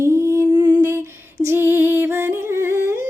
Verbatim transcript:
എൻ്റെ ജീവനിൽ